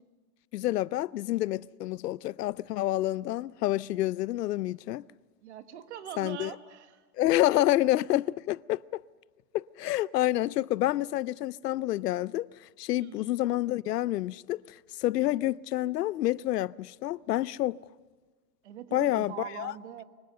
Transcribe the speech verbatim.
Güzel haber. Bizim de metromuz olacak. Artık havaalanından Havaşi gözlerin aramayacak. Ya çok Sen de. havalı. Aynen. Aynen çok. Ben mesela geçen İstanbul'a geldim. Şey Hı. uzun zamandır gelmemiştim. Sabiha Gökçen'den metro yapmışlar. Ben şok. Evet evet o Baya baya bağlandı.